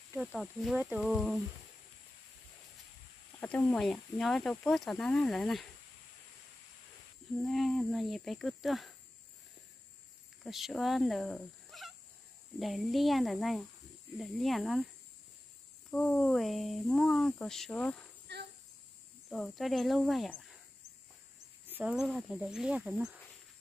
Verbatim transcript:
tôi tỏ tôi lưới tôi ở trong mùa nhói đâu bớt cho nó lại nè nè nó gì phải cứ tua có xuân rồi để liên ở đây để liên nó ôi mua có số rồi tôi đây lâu vậy ạ số lâu vậy để liên rồi nó